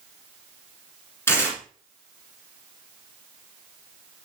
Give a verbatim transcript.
(no speech)